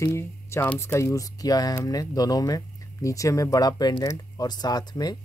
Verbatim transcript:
charms का use किया है हमने दोनों में, नीचे में बड़ा पेंडेंट और साथ में